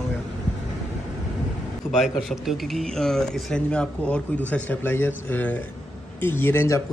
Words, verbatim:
तो बाय कर सकते हो, क्योंकि इस रेंज में आपको और कोई दूसरा स्टेबलाइजर, ये रेंज आपको